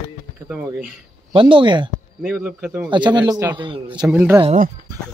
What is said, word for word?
खत्म हो गई, बंद हो गया? नहीं मतलब खत्म हो गया। अच्छा मतलब अच्छा मिल रहा है ना।